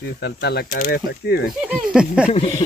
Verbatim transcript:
Sí, salta la cabeza aquí, ¿ves?